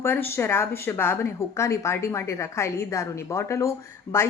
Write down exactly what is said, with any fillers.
પર શરાબ શબાબ અને હુક્કાની પાર્ટી માટે રખાયેલી દારૂની બોટલો, બાઇક